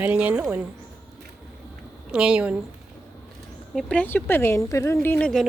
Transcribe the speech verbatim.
Mahal niya noon. Ngayon, may presyo pa rin, pero hindi na ganun.